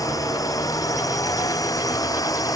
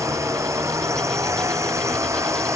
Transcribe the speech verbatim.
(no speech)